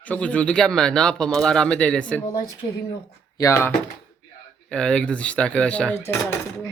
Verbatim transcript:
Çok üzüldük ama ne yapalım, Allah rahmet eylesin. Vallahi hiç keyfim yok. Ya öyle gidiyoruz işte arkadaşlar.